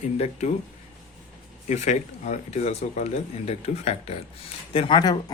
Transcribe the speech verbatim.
inductive effect, or it is also called as inductive factor. Then what have